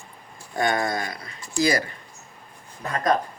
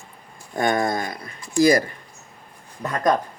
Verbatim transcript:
ইয়ার ঢাকার